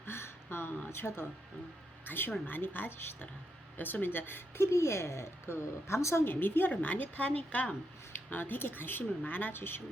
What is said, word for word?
어 저도 어 관심을 많이 가지시더라. 요즘 이제 티비에 그 방송에 미디어를 많이 타니까 어 되게 관심을 많아지시고